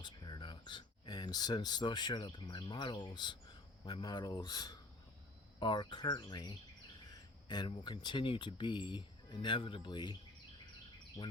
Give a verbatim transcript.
paradox. And since those showed up in my models, my models are currently and will continue to be inevitably